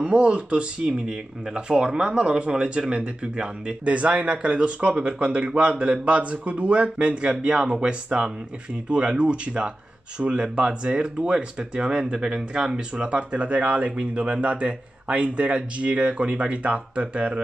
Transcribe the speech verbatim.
molto simili nella forma, ma loro sono leggermente più grandi. Design a caleidoscopio per quanto riguarda le Buds Q due, mentre abbiamo questa finitura lucida sulle Buds Air due, rispettivamente per entrambi sulla parte laterale, quindi dove andate a interagire con i vari tap per